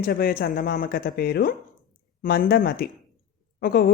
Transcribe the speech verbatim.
చందమామ కథ పేరు మందమతి. ఒక